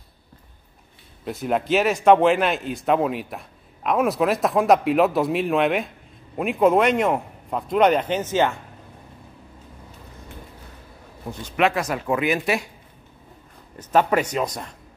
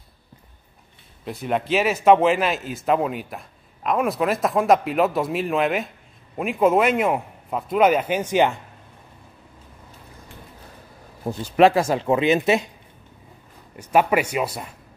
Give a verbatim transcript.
Pues si la quiere, está buena y está bonita. Vámonos con esta Honda Pilot dos mil nueve. Único dueño, factura de agencia. Con sus placas al corriente. Está preciosa.